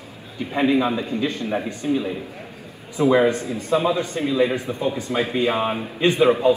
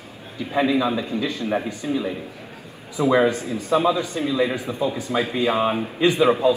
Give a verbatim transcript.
depending on the condition that he's simulating. So whereas in some other simulators, the focus might be on, is there a pulse